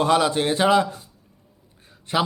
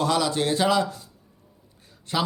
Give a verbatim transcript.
হাল আছে। এছাড়া